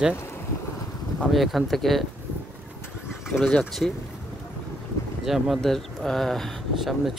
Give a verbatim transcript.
আমি এখান থেকে চলে যাচ্ছি যে আমাদের সামনে